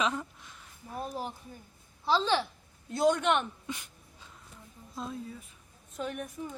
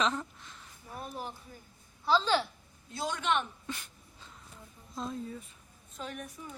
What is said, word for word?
ya? Vallahi halı. Yorgan. Hayır. Söylesin mi?